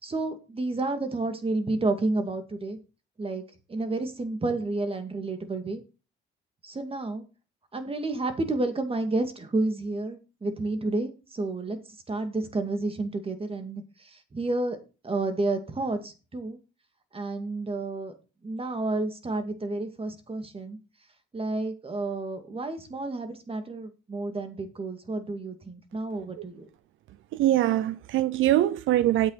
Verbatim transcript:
So these are the thoughts we'll be talking about today, like in a very simple, real, and relatable way. So now I'm really happy to welcome my guest who is here with me today. So let's start this conversation together and hear uh, their thoughts too. And uh, now I'll start with the very first question. Like, uh, why small habits matter more than big goals? What do you think? Now over to you. Yeah, thank you for inviting